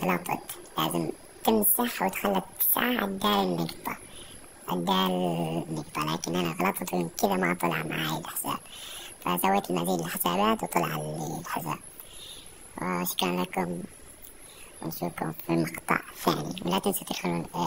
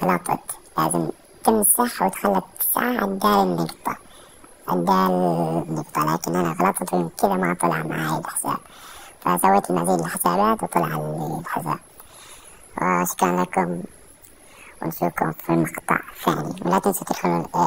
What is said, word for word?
تنطط، لازم تمسح وتخلى تسعة عدال النقطة عدال النقطة، لكن أنا غلطت من كذا ما طلع معاي الحساب، فسويت المزيد الحسابات وطلع لي الحساب. وشكرا لكم ونشوفكم في المقطع الثاني، ولا تنسوا تدخلون